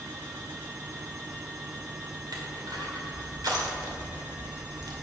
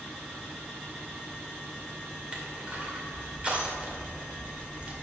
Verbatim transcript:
(no speech)